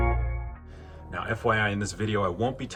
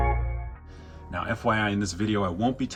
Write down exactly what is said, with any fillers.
Now, F Y I, in this video, I won't be